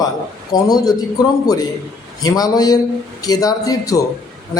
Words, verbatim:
কনৌজ অতিক্রম করে হিমালয়ের কেদার তীর্থ মানে